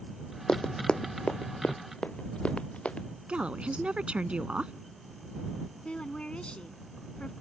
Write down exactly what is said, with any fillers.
Galloway has never turned you off. Boo, and where is she?